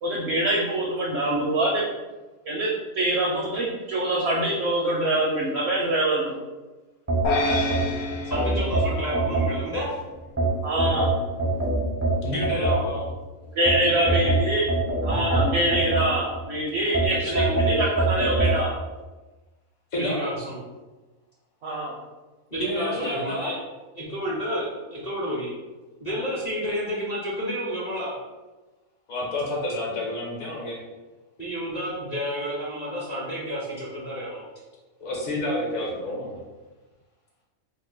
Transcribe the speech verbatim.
ਉਹਦੇ ਬੇੜਾ ਹੀ ਬਹੁਤ ਵੱਡਾ ਹੋਊਗਾ ਤੇ ਕਹਿੰਦੇ ਤੇਰਾਂ ਤੋਂ ਨਹੀਂ ਚੌਦਾਂ ਸਾਢੇ ਚੌਦਾਂ ਸੌ ਡਰਾਈਵਰ ਮਿਲਦਾ ਪਿਆ ਡਰਾਈਵਰ ਨੂੰ ਸਾਢੇ ਚੌਦਾਂ ਸੌ ਡਰਾਈਵਰ ਨੂੰ ਮਿਲਦਾ ਹਾਂ ਕਿਹੜੇ ਦਾ ਕਿਹੜੇ ਦਾ ਵੀ ਹਾਂ ਕਿਹੜੇ ਦਾ ਵੀ ਇੱਕ ਦਿਨ ਨਹੀਂ ਲੱਗਦਾ ਨਾਲੇ ਉਹ ਬੇੜਾ ਕਿਹੜਾ ਰਾਸਨ ਹਾਂ ਜਿਹੜੀ ਰਾਸਨ ਲੱਗਦਾ ਇੱਕ ਮਿੰਟ ਇੱਕ ਮਿੰਟ ਹੋ ਗਈ ਦਿਲ ਸੀ ਟ੍ਰੇਨ ਤੇ ਕਿੰਨਾ ਚੁੱਕਦੇ ਹੋਊਗਾ ਭਲਾ ਵਾਤਾ ਸੱਤ ਸੱਤ ਚੱਕ ਲੈਂਦੇ ਹੋਣਗੇ ਵੀ ਉਹਦਾ ਡਰਾਈਵਰ ਦਾ ਮੈਨੂੰ ਲੱਗਦਾ ਸਾਢੇ ਇਕਿਆਸੀ ਚੁੱਕਦਾ ਰਿਹਾ ਅੱਸੀ ਦਾ ਚੱਲ